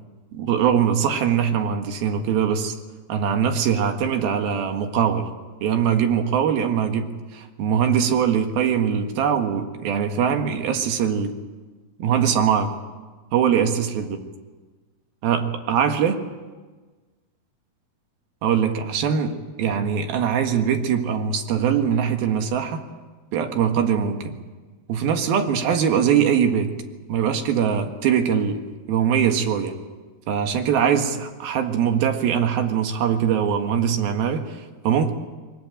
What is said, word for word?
رغم صح ان احنا مهندسين وكده، بس انا عن نفسي هعتمد على مقاول. يا اما اجيب مقاول يا اما اجيب مهندس هو اللي يقيم البتاع، ويعني فاهم يأسس المهندس عمار، هو اللي يأسس لي البيت. ها- عارف ليه؟ اقول لك عشان يعني انا عايز البيت يبقى مستغل من ناحية المساحة بأكبر قدر ممكن، وفي نفس الوقت مش عايزه يبقى زي اي بيت، ما يبقاش كده تيبيكال، يبقى مميز شوية. فعشان كده عايز حد مبدع فيه. انا حد من صحابي كده هو مهندس معماري، فممكن